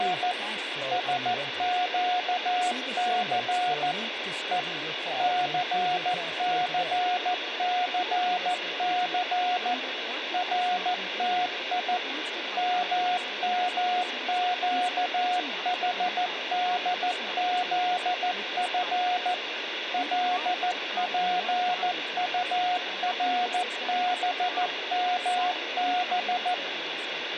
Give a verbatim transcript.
cash flow on your rentals. See the show notes for a link to schedule your call and improve your cash flow today. If you're a real estate agent, lender, or professional in Greenland that wants to help our real estate investor listeners, consider reaching out to learn about collaboration opportunities with this podcast. We'd love to add more value to our listeners by having you assist our investors buy, sell, and finance their real estate